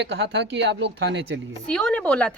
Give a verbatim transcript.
कहा था कि आप लोग थाने चलिए। सीओ ने बोला